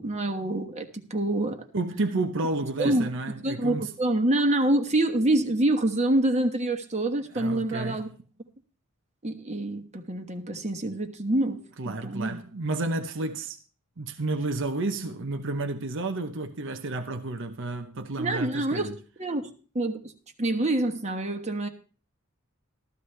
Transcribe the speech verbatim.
não é o é tipo O, tipo o prólogo desta, não é? É como se... Não, não, vi, vi, vi o resumo das anteriores todas para ah, me lembrar okay. algo. E, e porque eu não tenho paciência de ver tudo de novo. Claro, então, claro. Mas a Netflix disponibilizou isso no primeiro episódio ou tu é que estiveste a ir à procura para, para te lembrar? Não, não, eles, eles disponibilizam, senão eu também